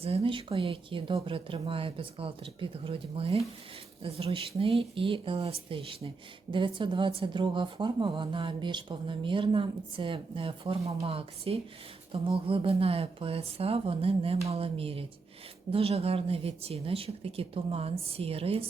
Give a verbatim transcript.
Резиночка, який добре тримає бюстгальтер під грудьми, зручний і еластичний. дев'ятсот двадцять друга форма, вона більш повномірна, це форма Максі, тому глибина і пояса вони не маломірять. Дуже гарний відтіночок, такий туман сірий з